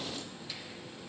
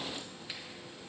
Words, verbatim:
(no speech)